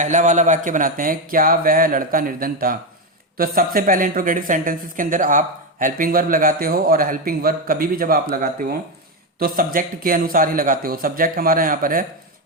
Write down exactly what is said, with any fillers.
पहला वाला वाक्य बनाते हैं, क्या वह लड़का निर्धन था। तो सबसे पहले इंट्रोगेटिव सेंटेंसेस के अंदर आप हेल्पिंग वर्ब लगाते हो, और हेल्पिंग वर्ब कभी भी जब आप लगाते हो तो सब्जेक्ट के अनुसार ही लगाते हो। सब्जेक्ट हमारा यहाँ पर है